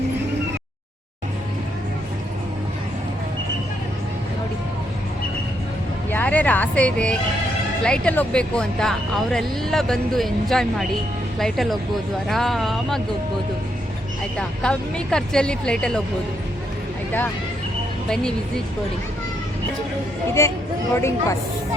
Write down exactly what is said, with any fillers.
ನೋಡಿ, ಯಾರ್ಯಾರ ಆಸೆ ಇದೆ ಫ್ಲೈಟಲ್ಲಿ ಹೋಗಬೇಕು ಅಂತ ಅವರೆಲ್ಲ ಬಂದು ಎಂಜಾಯ್ ಮಾಡಿ ಫ್ಲೈಟಲ್ಲಿ ಹೋಗ್ಬೋದು, ಆರಾಮಾಗಿ ಹೋಗ್ಬೋದು ಆಯಿತಾ. ಕಮ್ಮಿ ಖರ್ಚಲ್ಲಿ ಫ್ಲೈಟಲ್ಲಿ ಹೋಗ್ಬೋದು ಆಯಿತಾ. ಬನ್ನಿ ವಿಸಿಟ್ ಕೊಡಿ. ಇದೆ ಬೋರ್ಡಿಂಗ್ ಪಾಸ್.